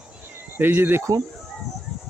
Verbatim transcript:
এই যে দেখুন